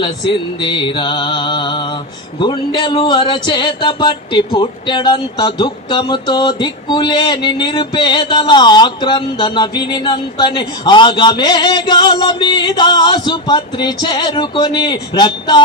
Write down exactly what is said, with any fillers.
సిందిరా గుండెలు అరచేత పట్టి పుట్టెడంత దుఃఖముతో దిక్కులేని నిరుపేదల ఆక్రందన వినినంతని ఆగమేఘాల మీద ఆసుపత్రి చేరుకొని రక్త